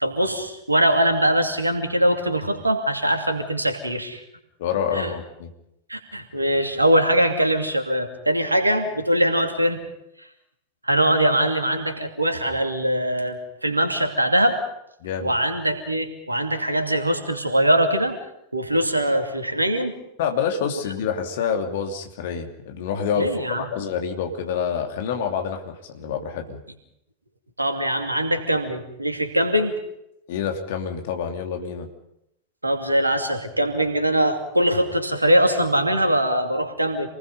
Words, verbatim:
طب بص ورقه وقلم بقى بس جنبي كده واكتب الخطه عشان عارفه انك انسى كتير. ورا ماشي. اول حاجه هنكلم الشباب، تاني حاجه بتقول لي هنقعد فين؟ هنقعد يا معلم عندك اكواخ على في الممشى بتاع دهب جامد، وعندك ايه؟ وعندك حاجات زي هوستل صغيره كده وفلوسها في الحنين. لا بلاش هوستل دي، بحسها بتبوظ السفريه، الواحد يقعد في ناس غريبه وكده. لا لا خلينا مع بعضنا احنا احسن، نبقى براحتنا. طب يا عم عندك كامبينج، ليك في الكامبينج؟ ايه في الكامبينج طبعا، يلا بينا. طب زي العسل. في الكامبينج انا كل خطه سفريه اصلا بعملها بروح كامبينج.